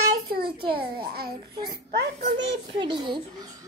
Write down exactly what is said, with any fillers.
Sparkly pretty.